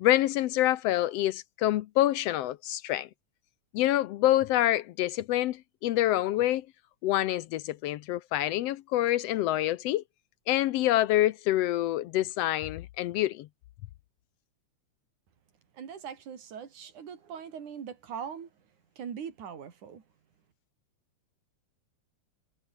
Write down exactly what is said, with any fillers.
Renaissance Raphael is compositional strength. You know, both are disciplined in their own way. One is disciplined through fighting, of course, and loyalty, and the other through design and beauty. And that's actually such a good point. I mean, the calm can be powerful.